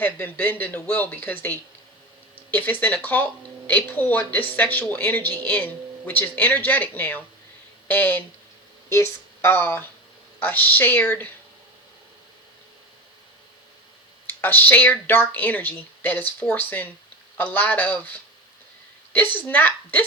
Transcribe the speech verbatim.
have been bending the will, because they, if it's in a cult, they pour this sexual energy in, which is energetic now, and it's uh, a shared a shared dark energy that is forcing a lot of, this is not, this